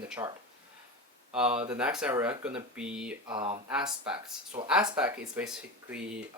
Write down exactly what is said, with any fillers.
the chart. Uh, the next area gonna be um, aspects. So aspect is basically